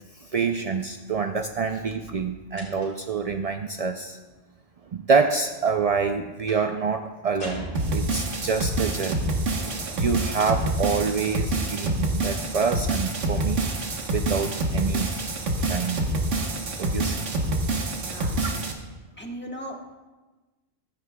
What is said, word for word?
patience to understand deeply and also reminds us that's uh, why we are not alone. It's just a journey. You have always been that person for me without any time. What do you say? Yeah. And you know,